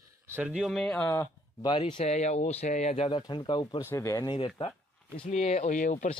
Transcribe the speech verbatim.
सर्दियों में आ, बारिश है या ओस है या ज़्यादा ठंड का ऊपर से बह नहीं रहता, इसलिए ये ऊपर से